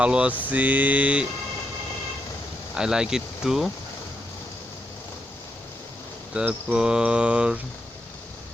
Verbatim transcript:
ভালো আছি, I like it two. তারপর